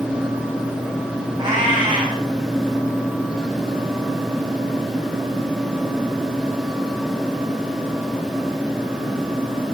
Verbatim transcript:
(no speech)